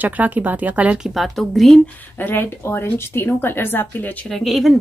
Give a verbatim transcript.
चक्रा की बात या कलर की बात, तो ग्रीन, रेड, ऑरेंज तीनों कलर्स आपके लिए अच्छे रहेंगे। इवन